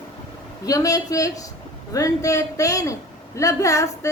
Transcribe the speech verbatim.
यमेच्वेक्ष वृणते तेन लभ्यास्ते